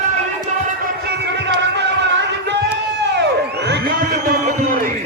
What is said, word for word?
record